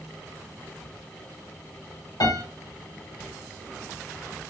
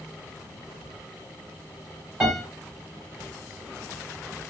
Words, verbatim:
(no speech)